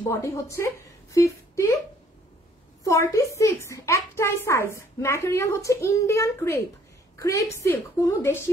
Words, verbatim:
Body হচ্ছে fifty forty six, একটাই size. Material হচ্ছে ইন্ডিয়ান ক্রেপ, ক্রেপ সিল্ক, কোনো দেশি